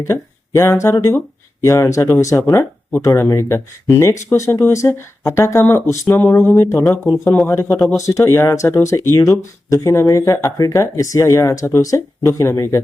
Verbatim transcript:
ইয়াৰ আনসাৰটো দিব ইয়াৰ আনসাৰটো হৈছে আপোনাৰ উত্তৰ আমেৰিকা নেক্সট কোৱেশ্চনটো হৈছে আটাকামা উষ্ণ মৰুভূমিৰ তলৰ কোনখন মহাদেশত অৱস্থিত ইয়াৰ আনসাৰটো হৈছে ইউৰোপ দক্ষিণ আমেৰিকা আফ্ৰিকা এছিয়া ইয়াৰ আনসাৰটো হৈছে দক্ষিণ আমেৰিকা